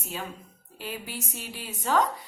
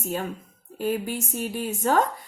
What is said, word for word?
C M. A B C D is a